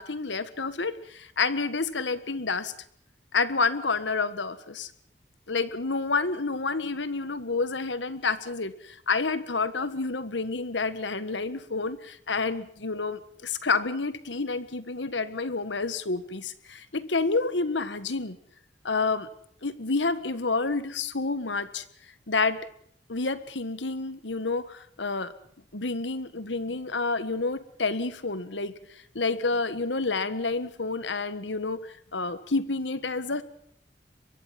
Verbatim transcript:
Nothing left of it, and it is collecting dust at one corner of the office. Like no one no one even you know goes ahead and touches it. I had thought of you know bringing that landline phone and you know scrubbing it clean and keeping it at my home as showpiece. Like, can you imagine? um, i- we have evolved so much that we are thinking you know uh, bringing bringing a you know telephone, like like a you know landline phone, and you know uh, keeping it as a